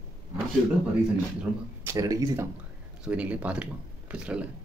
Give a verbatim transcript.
மாற்றி தான் பரிசு ரொம்ப என்னோட ஈஸி தான். ஸோ நீங்களே பார்த்துக்கலாம், பிரச்சனை இல்லை.